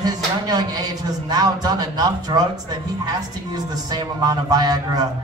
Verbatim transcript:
his young, young age has now done enough drugs that he has to use the same amount of Viagra